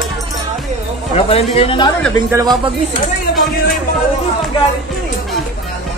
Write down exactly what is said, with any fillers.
Kaya pala hindi kayo nanalo, labing dalawa pag-miss. Ano yung nabawin na yung pangalan ko, pang galit yun eh.